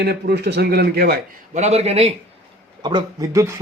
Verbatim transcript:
એને પૃષ્ઠ સંકલન કહેવાય, બરાબર કે નહીં? આપણે વિદ્યુત